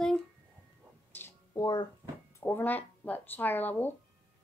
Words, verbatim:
thing or Corviknight, that's higher level.